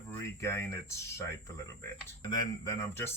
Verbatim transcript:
regain its shape a little bit. And then, then I'm just